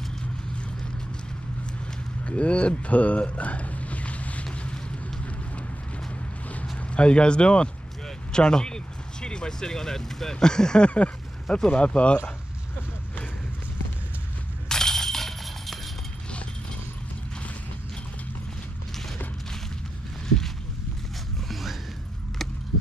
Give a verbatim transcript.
Good putt. How you guys doing? Good. Trying to cheating, cheating by sitting on that bench. That's what I thought.